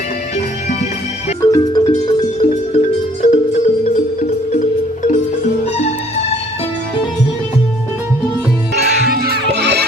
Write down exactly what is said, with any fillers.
(no speech)